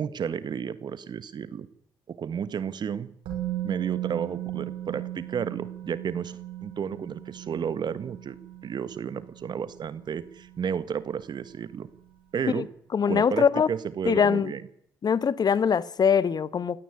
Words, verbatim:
mucha alegría, por así decirlo, o con mucha emoción, me dio trabajo poder practicarlo, ya que no es un tono con el que suelo hablar mucho. Yo soy una persona bastante neutra, por así decirlo, pero sí, como neutro, se puede tiran, muy bien. Neutro tirándole a serio, como